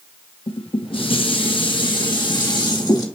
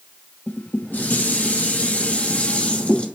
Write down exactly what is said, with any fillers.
(no speech)